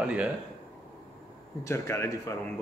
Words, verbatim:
Quali è? Cercare di fare un